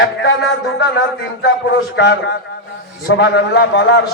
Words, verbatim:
একটা না দুটা না তিনটা পুরস্কার সুবহানাল্লাহ বলার